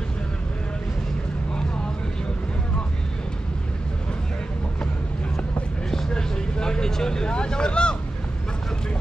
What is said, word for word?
geçelim.